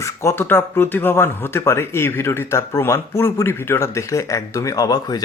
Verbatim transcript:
কতটা প্রতিভাবান হতে পারে এই ভিডিওটি তার প্রমাণ। পুরোপুরি ভিডিওটা দেখলে একদমই অবাক হয়ে যাবে।